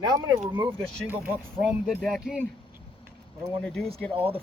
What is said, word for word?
Now I'm going to remove the shingle book from the decking. What I want to do is get all the